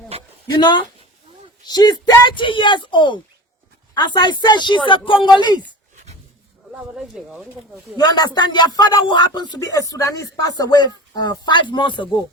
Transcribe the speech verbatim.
You know, she's thirty years old. As I said, she's a Congolese. You understand? Their father, who happens to be a Sudanese, passed away uh, five months ago.